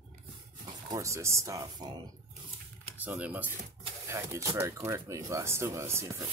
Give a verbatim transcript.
Of course, it's styrofoam, so they must be packaged very correctly, but I still gotta see if it